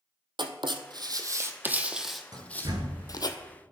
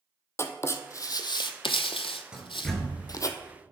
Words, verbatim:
(no speech)